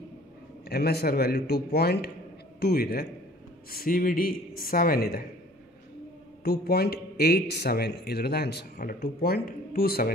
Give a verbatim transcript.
M S R value two point two ಇದೆ, C V D seven ಇದೆ, two point eight seven ಇದ್ರದ್ದು answer ಅಲ್ಲ, two point two seven